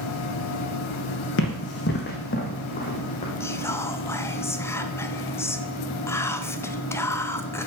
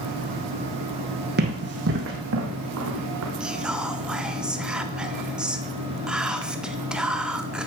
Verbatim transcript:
It always happens after dark.